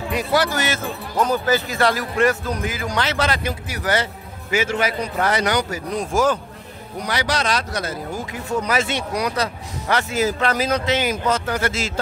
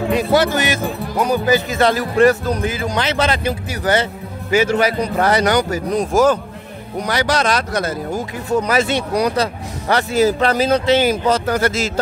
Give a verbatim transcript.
Enquanto isso, vamos pesquisar ali o preço do milho, o mais baratinho que tiver. Pedro vai comprar. Não, Pedro, não vou. O mais barato, galerinha. O que for mais em conta. Assim, pra mim não tem importância de